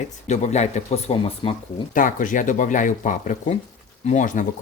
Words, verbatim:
Додавайте по своєму смаку. Також я додаю паприку. Можна використовувати